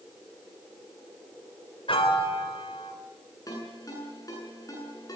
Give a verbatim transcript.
(no speech)